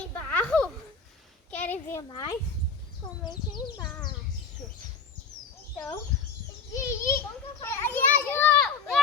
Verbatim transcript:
Barro? Querem ver mais? Comentem aí embaixo. Então,